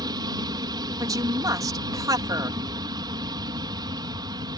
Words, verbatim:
But you must cut her.